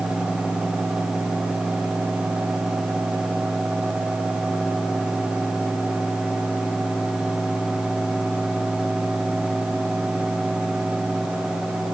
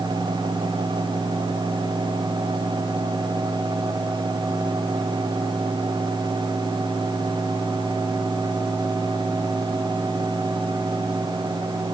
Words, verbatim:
(no speech)